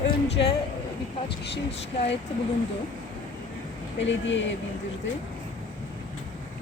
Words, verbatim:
Önce birkaç kişi şikayette bulundu. Belediyeye bildirdi.